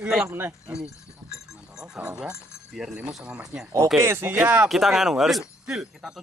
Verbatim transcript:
Itulah meneh ini. Biar Nemo sama masnya. Oke, siap. Kita nganu harus